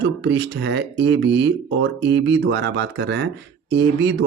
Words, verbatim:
जो पृष्ठ है ए बी और ए बी द्वारा बात कर रहे हैं ए बी